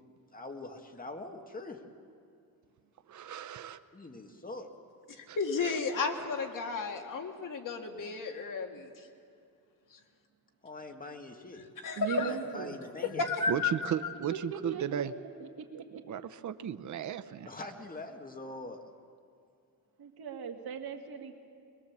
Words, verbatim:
I will. Shit, I won't. Sure. You niggas suck. Gee, I swear to God, I'm finna go to bed early. Oh, I ain't buying your shit. What you cook? What you cook today? Why the fuck you laughing? Why you laughing so hard? Because say that shit again.